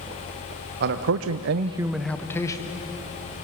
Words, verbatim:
On approaching any human habitation,